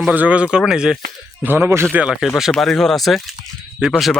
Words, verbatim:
Number যোগাযোগ করবেন। এই যে ঘনবসতি এলাকা, এই পাশে বাড়িঘর আছে, এই পাশে